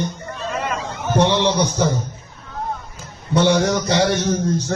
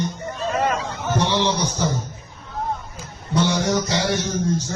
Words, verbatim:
పొలంలోకి వస్తారు. మళ్ళీ అదేదో క్యారేజ్ మీద